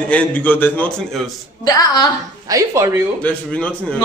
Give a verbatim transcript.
The end, because there's nothing else. Uh-uh. Are you for real? There should be nothing else.